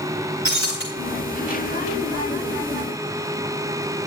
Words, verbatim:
(no speech)